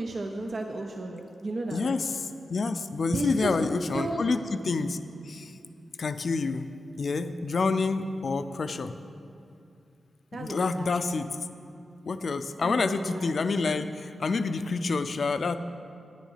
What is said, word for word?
Oceans inside the ocean. You know that? Yes, yes. But the silly It's thing just about the ocean, there only two things can kill you. Yeah, drowning or pressure. that's a That lie. that's it. What else? And when I say two things, I mean like, and maybe the creatures, sha, that